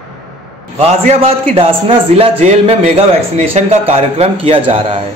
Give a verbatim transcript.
गाजियाबाद की डासना जिला जेल में मेगा वैक्सीनेशन का कार्यक्रम किया जा रहा है।